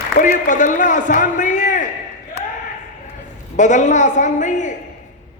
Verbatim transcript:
पर ये बदलना आसान नहीं है, बदलना आसान नहीं है।